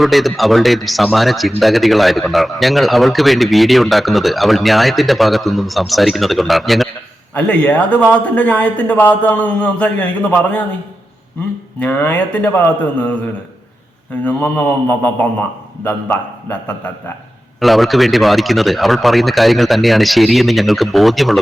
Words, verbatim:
ഞങ്ങളുടേതും അവളുടേതും സമാന ചിന്താഗതികളായതുകൊണ്ടാണ്. ഞങ്ങൾ അവൾക്ക് വേണ്ടി വീഡിയോ ഉണ്ടാക്കുന്നത് അവൾ ന്യായത്തിന്റെ ഭാഗത്തു നിന്ന് സംസാരിക്കുന്നത് കൊണ്ടാണ്. ഞങ്ങൾ അല്ല ഏത് ഭാഗത്തിന്റെ ന്യായത്തിന്റെ ഭാഗത്താണ് നിന്ന് സംസാരിക്കുന്നത്? എനിക്കൊന്ന് പറഞ്ഞാ നീ ന്യായത്തിന്റെ ഭാഗത്ത് നിന്ന് അവൾക്ക് വേണ്ടി വാദിക്കുന്നത് അവൾ പറയുന്ന കാര്യങ്ങൾ തന്നെയാണ് ശരിയെന്ന് ഞങ്ങൾക്ക് ബോധ്യമുള്ളത്.